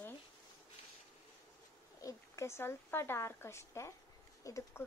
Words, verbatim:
ಇದಕ್ಕೆ ಸ್ವಲ್ಪ ಡಾರ್ಕ್ ಅಷ್ಟೇ, ಇದಕ್ಕೂ